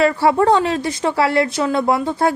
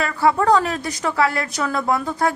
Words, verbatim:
খবর অনির্দিষ্টকালের জন্য বন্ধ থাকবে।